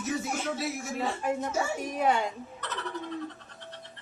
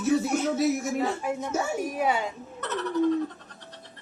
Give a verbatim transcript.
Ay, napati yan.